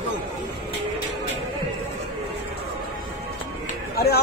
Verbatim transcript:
अरे